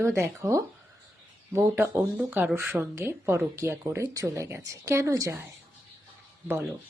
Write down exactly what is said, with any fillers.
দেখো বউটা অন্য কারোর সঙ্গে পরকিয়া করে চলে গেছে। কেন যায় বলো?